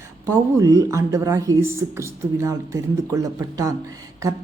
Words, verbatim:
பவுல் ஆண்டவராகிய இயேசு கிறிஸ்துவினால் தெரிந்து கொள்ளப்பட்டான்.